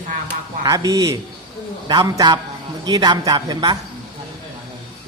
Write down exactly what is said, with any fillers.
ขามากกว่าขาบีดำจับเมื่อกี้ดำจับเห็นปะ